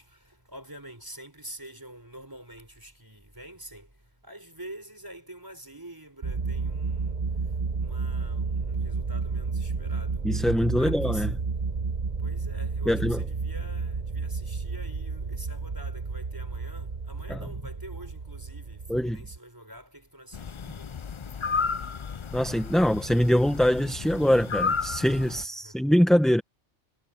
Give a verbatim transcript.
obviamente, sempre sejam normalmente os que vencem. Às vezes aí tem uma zebra, tem um, uma, um resultado menos esperado. Isso é muito legal, né? Pois é, eu acho que você devia, devia assistir aí essa rodada que vai ter amanhã. Amanhã não, vai ter hoje, inclusive. Fluminense vai jogar, por que que tu não assistiu? Nossa, não, você me deu vontade de assistir agora, cara. Sem, sem brincadeira.